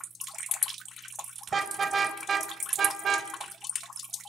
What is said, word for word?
(no speech)